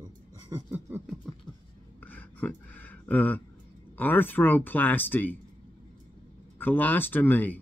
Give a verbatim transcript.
uh, arthroplasty, colostomy,